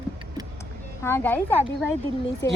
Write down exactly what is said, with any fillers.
हाँ गाइस, अभी भाई दिल्ली से